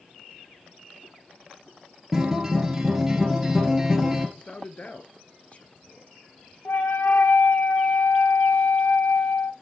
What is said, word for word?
Without a doubt.